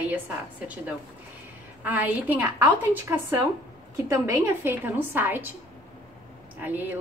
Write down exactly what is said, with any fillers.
aí essa certidão. Aí tem a autenticação, que também é feita no site, ali